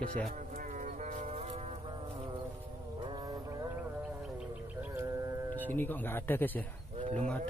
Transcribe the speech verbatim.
guys ya. Di sini kok nggak ada guys ya, belum ada.